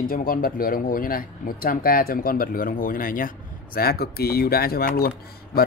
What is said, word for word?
cho một con bật lửa đồng hồ như này, một trăm k cho một con bật lửa đồng hồ như này nhá. Giá cực kỳ ưu đãi cho bác luôn. Bật